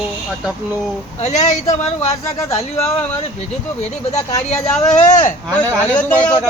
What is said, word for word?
આ ટપનું અલ્યા ઈ તો મારું વારસાગત હાલ્યું આવે મારી ભેડી તો ભેડી બધા કાઢિયા જ આવે હે કોઈ કાઢિયો જ નહીં આવતો